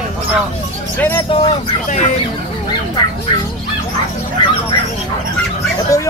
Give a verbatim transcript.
Then ito, ito yung